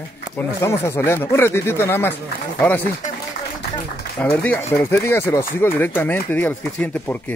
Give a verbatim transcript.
Pues nos estamos asoleando. Un ratitito nada más. Ahora sí. A ver, diga, pero usted dígaselo a sus hijos directamente, dígales qué siente, porque